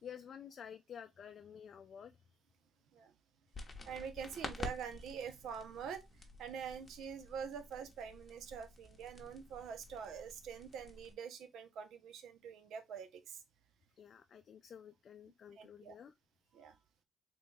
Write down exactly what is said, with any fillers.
He has won Sahitya Academy Award. Yeah. And we can see Indira Gandhi, a farmer, and, and she is- was the first Prime Minister of India, known for her sto- strength and leadership and contribution to India politics. Yeah, I think so. We can And conclude yeah, here. yeah.